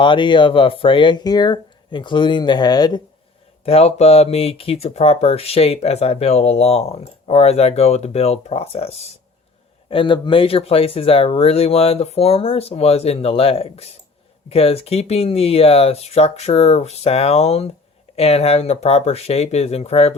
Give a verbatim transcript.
body of uh, Freya here, including the head, to help uh, me keep the proper shape as I build along, or as I go with the build process. And the major places I really wanted the formers was in the legs, because keeping the uh, structure sound and having the proper shape is incredibly